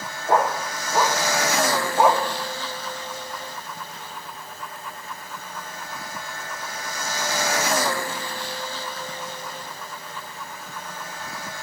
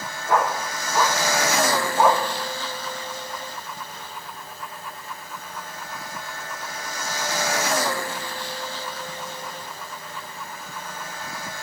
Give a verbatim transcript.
(no speech)